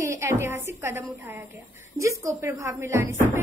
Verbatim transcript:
ऐतिहासिक कदम उठाया गया, जिसको प्रभाव में लाने से